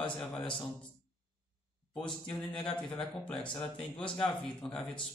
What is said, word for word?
fazer a avaliação positiva nem negativa, ela é complexa. Ela tem duas gavetas, uma gaveta